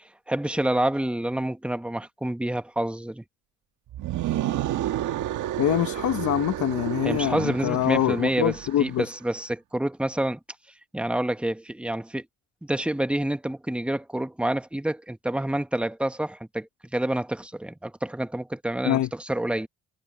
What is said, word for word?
محبش الألعاب اللي أنا ممكن أبقى محكوم بيها بحظ دي. هي مش حظ عامة يعني، هي مش هي حظ انت بنسبة مية في المية، موضوع بس كروت في بس بس. بس الكروت مثلا. يعني أقول لك إيه، في يعني في ده شيء بديهي إن أنت ممكن يجيلك كروت معينة في إيدك، أنت مهما أنت لعبتها صح أنت غالبا هتخسر. يعني أكتر حاجة أنت ممكن تعملها إن أنت ايوه. تخسر قليل.